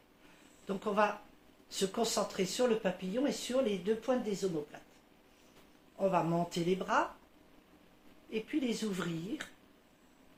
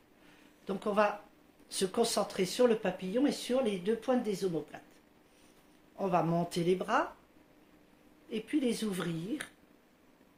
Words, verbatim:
Donc on va se concentrer sur le papillon et sur les deux pointes des omoplates. On va monter les bras et puis les ouvrir